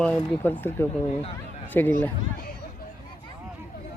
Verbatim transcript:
இப்படி படுத்துட்டு செடியில்